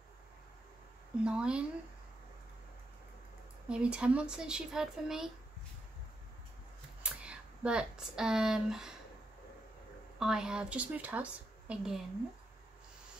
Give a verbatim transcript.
nine, maybe ten months since you've heard from me. But um, I have just moved house again.